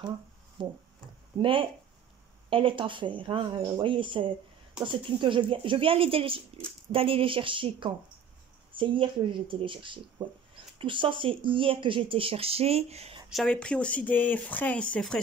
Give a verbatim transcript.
Hein, bon. Mais elle est à faire. Hein, vous voyez, c'est dans cette film que je viens. Je viens d'aller les chercher quand? C'est hier que j'ai été les chercher. Ouais. Tout ça, c'est hier que j'ai été chercher. J'avais pris aussi des fraises, des fraises